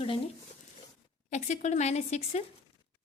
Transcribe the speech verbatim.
చూడండి, X equal minus six